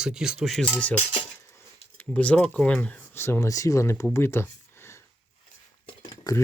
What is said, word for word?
висоті сто шістдесят. Без раковин, все вона ціла, не побита.